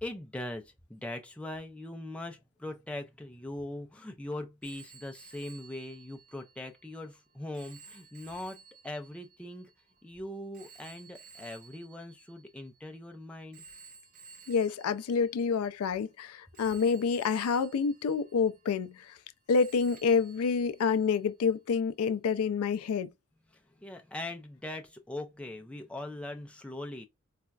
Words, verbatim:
It does. That's why you must protect you your peace the same way you protect your f- home. Not everything you and everyone should enter your mind. Yes, absolutely, you are right. Uh, maybe I have been too open, letting every uh, negative thing enter in my head. Yeah, and that's okay. We all learn slowly.